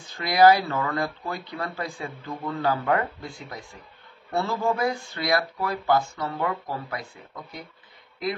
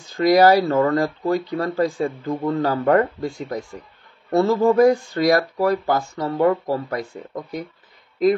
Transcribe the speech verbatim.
শ্ৰেয়াই নৰণতকৈ কিমান পাইছে দুগুণ নাম্বাৰ বেছি পাইছে অনুভৱে শ্ৰেয়াতকৈ পাঁচ নম্বৰ কম পাইছে ওকে